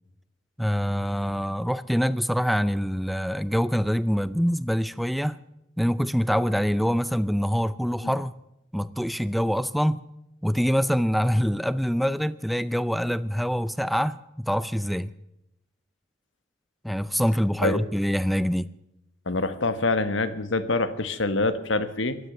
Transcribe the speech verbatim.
آه رحت هناك بصراحة، يعني ال- الجو كان غريب م- بالنسبة لي شوية، لأن ما كنتش متعود عليه، اللي هو مثلا بالنهار كله حر، ما تطيقش الجو أصلا، وتيجي مثلا على ال- قبل المغرب تلاقي الجو قلب هوا وسقعة، ما تعرفش ازاي، يعني خصوصا في البحيرات اللي هي هناك دي. انا رحتها فعلا هناك بالذات بقى، رحت الشلالات ومش عارف ايه.